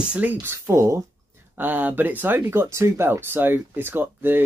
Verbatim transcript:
sleeps four, uh, but it's only got two belts. So it's got the